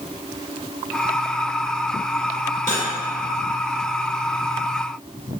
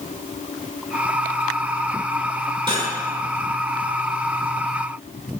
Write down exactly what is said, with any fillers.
(no speech)